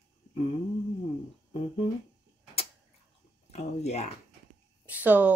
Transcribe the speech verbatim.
Mm, mm-hmm. Oh, yeah. So